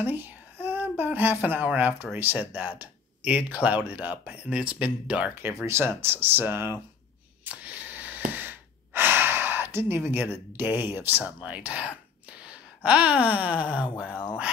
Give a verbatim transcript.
About half an hour after I said that, it clouded up, and it's been dark ever since, so didn't even get a day of sunlight. Ah, well.